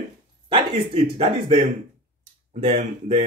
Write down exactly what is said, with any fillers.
That is it. That is the the the